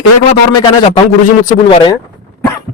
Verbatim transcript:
एक बात और मैं कहना चाहता हूँ, गुरुजी मुझसे बुलवा रहे हैं,